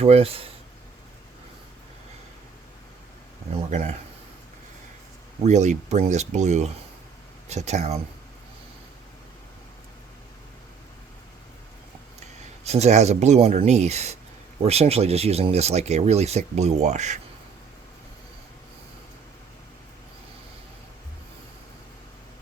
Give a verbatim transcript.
with, and we're gonna really bring this blue to town. Since it has a blue underneath, we're essentially just using this like a really thick blue wash.